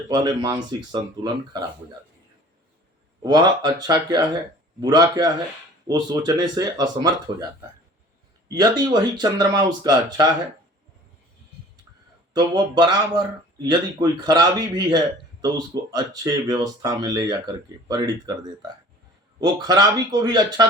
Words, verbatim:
पहले मानसिक संतुलन खराब हो जाती है। वह अच्छा क्या है बुरा क्या है वो सोचने से असमर्थ हो जाता है। यदि वही चंद्रमा उसका अच्छा है तो वह बराबर, यदि कोई खराबी भी है तो उसको अच्छे व्यवस्था में ले जाकर के परिणित कर देता है। वो खराबी को भी अच्छा